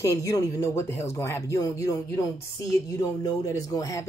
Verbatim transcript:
can't, you don't even know what the hell's going to happen. You don't, you don't, you don't see it. You don't know that it's going to happen.